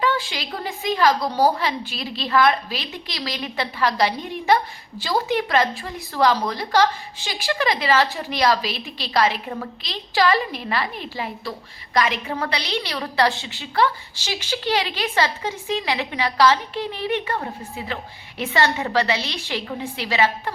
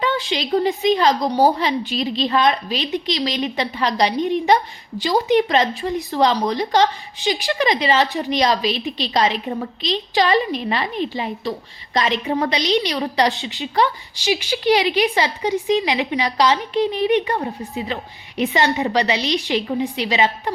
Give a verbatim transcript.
ಶೇಗುಣಸಿ ಹಾಗೂ ಮೋಹನ್ ಜೀರ್ಗಿಹಾಳ್ ವೇದಿಕೆ ಮೇಲಿದ್ದಂತಹ ಗಣ್ಯರಿಂದ ಜ್ಯೋತಿ ಪ್ರಜ್ವಲಿಸುವ ಮೂಲಕ ಶಿಕ್ಷಕರ ದಿನಾಚರಣೆಯ ವೇದಿಕೆ ಕಾರ್ಯಕ್ರಮಕ್ಕೆ ಚಾಲನೆಯನ್ನ ನೀಡಲಾಯಿತು. ಕಾರ್ಯಕ್ರಮದಲ್ಲಿ ನಿವೃತ್ತ ಶಿಕ್ಷಕ ಶಿಕ್ಷಕಿಯರಿಗೆ ಸತ್ಕರಿಸಿ ನೆನಪಿನ ಕಾಣಿಕೆ ನೀಡಿ ಗೌರವಿಸಿದರು. ಈ ಸಂದರ್ಭದಲ್ಲಿ ಶೇಗುಣಸಿ ವಿರಕ್ತ